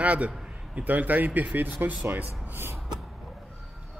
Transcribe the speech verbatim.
nada, então ele está em perfeitas condições.